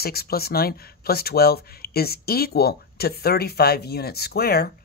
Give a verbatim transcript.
six plus nine plus twelve is equal to thirty-five units square,